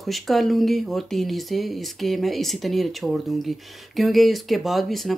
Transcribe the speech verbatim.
खुश कर लूँगी और तीन हिस्से इसके मैं इसी तरह छोड़ दूँगी, क्योंकि इसके बाद भी इसने